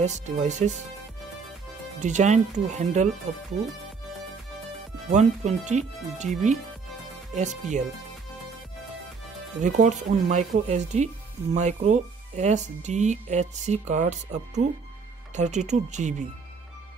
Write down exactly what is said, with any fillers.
devices designed to handle up to one hundred twenty D B S P L. Records on micro S D, micro S D H C cards up to thirty-two G B.